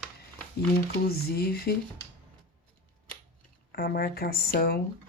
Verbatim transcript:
E, inclusive, a marcação